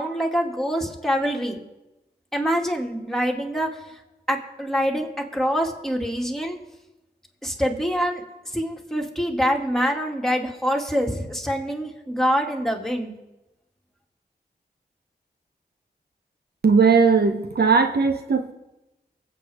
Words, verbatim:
like a ghost cavalry. Imagine riding a ac- riding across Eurasian steppe and seeing fifty dead men on dead horses standing guard in the wind. Well, that is the